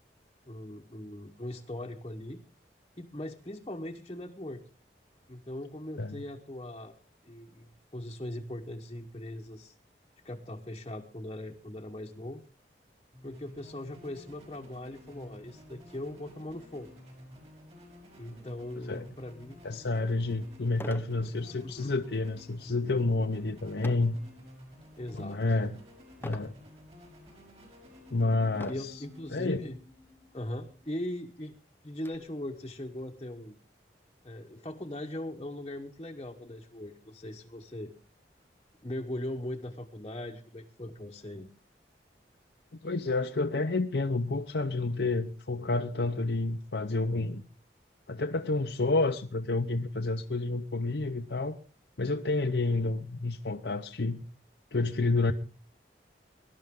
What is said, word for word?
um, um, um histórico ali, e, mas principalmente de network. Então, eu comecei a atuar em posições importantes em empresas de capital fechado quando era, quando era mais novo, porque o pessoal já conhecia meu trabalho e falou, ó, esse daqui eu boto a mão no fogo. Pois é. Então, para mim... Essa área de, do mercado financeiro você precisa ter, né? Você precisa ter um nome ali também. Exato. É, é. Mas... Eu, inclusive... É. Uh-huh. e, e de network, você chegou a ter um... É, faculdade é um, é um lugar muito legal para network. Não sei se você mergulhou muito na faculdade, como é que foi para você aí? Pois é, acho que eu até arrependo um pouco, sabe, de não ter focado tanto ali em fazer algum... Até para ter um sócio, para ter alguém para fazer as coisas junto comigo e tal. Mas eu tenho ali ainda uns contatos que, que eu adquiri durante